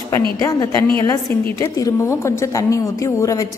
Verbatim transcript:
பண்ணிவிட்டு அந்த தண்ணியெல்லாம் சிந்திட்டு திரும்பவும் கொஞ்சம் தண்ணி ஊற்றி ஊற வச்சு